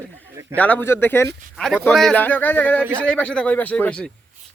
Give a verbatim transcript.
ডালা পুজোর দেখেন কত নীলা এই পাশে দেখো এই পাশে এই পাশে